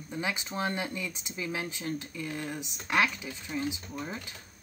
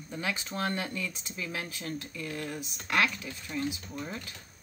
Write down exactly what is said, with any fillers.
The next one that needs to be mentioned is active transport.